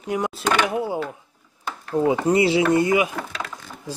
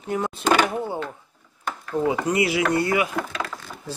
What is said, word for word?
снимать себе голову. Вот, ниже нее